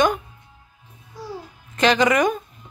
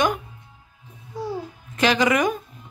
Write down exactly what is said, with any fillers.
क्या कर रहे हो?